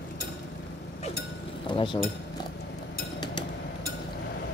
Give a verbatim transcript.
Oh, actually.